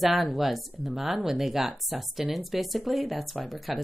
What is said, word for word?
Zan was in the man when they got sustenance, basically. That's why Birkat